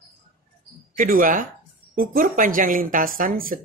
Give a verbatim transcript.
Kedua, ukur panjang lintasan setiap